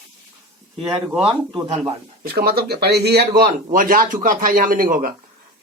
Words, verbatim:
He had gone to Dhanbad. इसका मतलब क्या? पहले he had gone, वह जा चुका था, यहाँ मीनिंग होगा